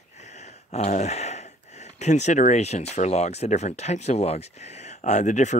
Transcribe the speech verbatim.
uh, considerations for logs, the different types of logs, uh, the different